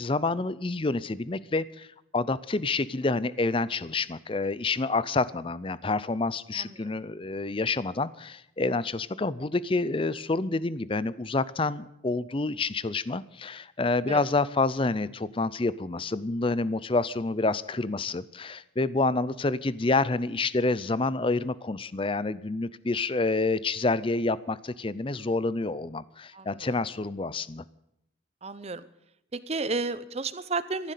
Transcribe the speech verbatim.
Zamanımı iyi yönetebilmek ve adapte bir şekilde, hani, evden çalışmak, eee, işimi aksatmadan, yani, performans Anlıyorum. düşüklüğünü, eee, yaşamadan evden çalışmak ama buradaki, eee, sorun dediğim gibi, hani, uzaktan olduğu için çalışma, eee, biraz Evet. daha fazla, hani, toplantı yapılması, bunun da, hani, motivasyonumu biraz kırması ve bu anlamda tabii ki diğer, hani, işlere zaman ayırma konusunda, yani, günlük bir, eee, çizelge yapmakta kendime zorlanıyor olmam. Ya, temel Anlıyorum. sorun bu aslında. Anlıyorum. Peki, eee, çalışma saatlerin ne